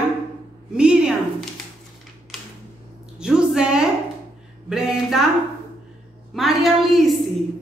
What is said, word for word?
Miriam, José, Brenda, Maria Alice,